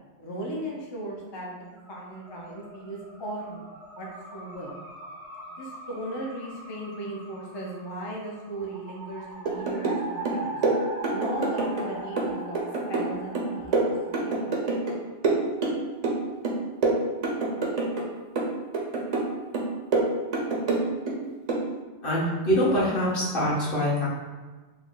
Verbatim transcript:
Rolling ensures that the final round feels calm but sober. This tonal restraint reinforces why the story lingers through years and years, long after the hero spends in the hero's memory. And you know, perhaps that's why